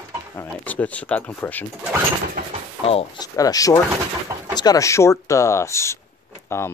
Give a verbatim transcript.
Alright, it's good. It's got compression. Oh, it's got a short, it's got a short, uh, um,